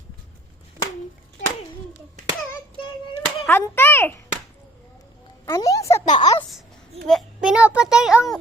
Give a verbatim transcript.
Hunter! Ano yung sa taas? Pinapatay ang